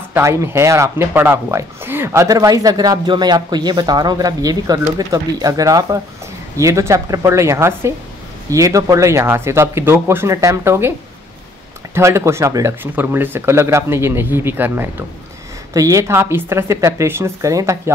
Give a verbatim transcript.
Time है और आपने पढ़ा हुआ है। अदरवाइज़ अगर आप जो मैं आपको ये बता रहा हूँ अगर आप ये भी कर लोगे तो अभी अगर आप ये दो चैप्टर पढ़ लो यहाँ से, ये दो पढ़ लो यहाँ से, तो आपकी दो क्वेश्चन अटैम्प्ट हो गए। थर्ड क्वेश्चन आप रिडक्शन फॉर्मूले से कर लो अगर आपने ये नहीं भी करना है तो। तो ये था, आप इस तरह से प्रेपरेशंस करें ताकि